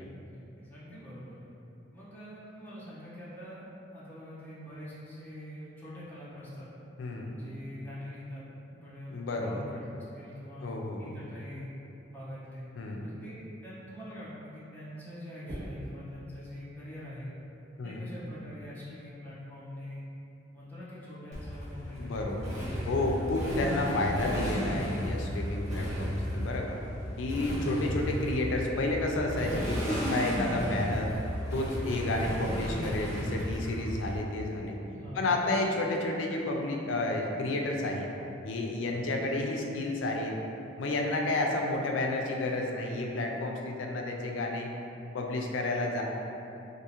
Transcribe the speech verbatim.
नक्कीच. अगदी बरोबर. मग अ, तुम्ही मला सांगा, की आता आता बघा ते बरेच असे छोटे कलाकार असतात, हं. जे गाणी लिहितात, म्हणजे बरोबर. गावाकडचे असतील किंवा हो, हो, हो. इतर काही भागातले. हं. तर ते त्यां तुम्हाला काय वाटतं, की त्यांचं जे आयुष्य आहे किंवा त्यांचं जे करिअर आहे, ते हं. कशाप्रकारे या स्ट्रीमिंग प्लॅटफॉर्मने म्हणतो ना, की छोट्याचं मोठं केलंय? बरोबर. हो, खूप त्यांना फायदा दिलेला आहे या स्ट्रीमिंग प्लॅटफॉर्म्सनी बरं का, की छोटे-छोटे क्रिएटर्स पहिले कसं असायचं, की कुठला एखादा बॅनर तोच हे गाणे पब्लिश करेल. जसं टी सीरीज झाले, ते झाले. पण हां. आता हे छोटे-छोटे जे पब्लिक अ, क्रिएटर्स आहेत, हे यांच्याकडेही स्किल्स आहेत. मग यांना काय असा मोठ्या बॅनरची गरज नाही. हे प्लॅटफॉर्म्सनी त्यांना त्यांचे गाणे पब्लिश करायला जा